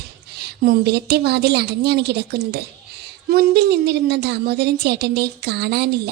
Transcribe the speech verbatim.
മുമ്പിലത്തെ വാതിൽ അടഞ്ഞാണ് കിടക്കുന്നത്. മുൻപിൽ നിന്നിരുന്ന ദാമോദരൻ ചേട്ടൻ്റെ കാണാനില്ല.